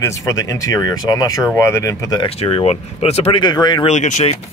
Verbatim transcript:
is for the interior, so I'm not sure why they didn't put the exterior one. But it's a pretty good grade, really good shape.